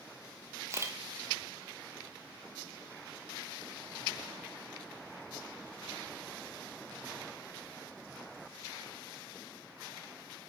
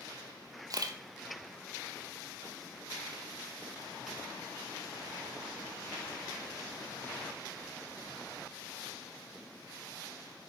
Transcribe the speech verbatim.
(no speech)